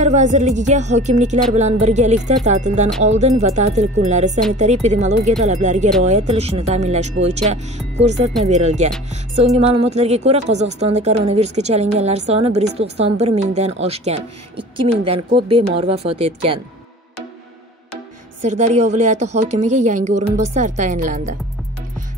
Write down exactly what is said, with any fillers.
vazirligiga hokimliklar bilan birgalikda ta'tildan oldin va ta'til kunlari sanitariya-epidemiologiya talablariga rioya etilishini ta'minlash bo'yicha ko'rsatma berilgan. So'nggi ma'lumotlarga ko'ra, Qozog'istonda koronavirusga chalinganlar soni bir yuz to'qson bir mingdan oshgan, ikki mingdan ko'p bemor vafot etgan. Sirdaryo viloyati hokimiga yangi o'rinbosar tayinlandi.